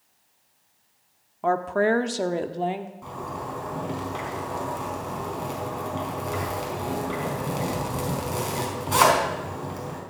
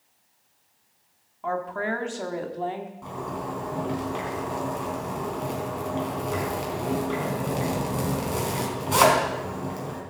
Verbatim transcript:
Our prayers are at length